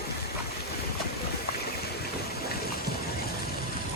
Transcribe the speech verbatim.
(no speech)